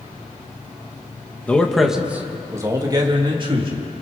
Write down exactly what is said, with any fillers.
Though her presence was altogether an intrusion,